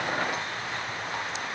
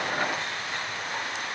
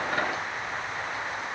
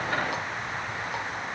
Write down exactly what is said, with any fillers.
(no speech)